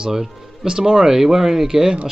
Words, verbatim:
Mister Mori, are you wearing any gear? I